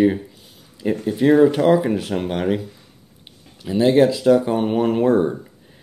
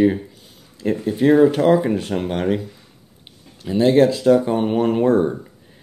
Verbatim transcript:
If, if you're talking to somebody and they got stuck on one word,